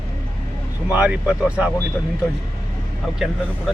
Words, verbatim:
ಸುಮಾರು ಇಪ್ಪತ್ತು ವರ್ಷ ಆಗೋಗಿತ್ತು ನಿಂತೋಗಿ ಅವಕ್ಕೆಲ್ಲರೂ ಕೂಡ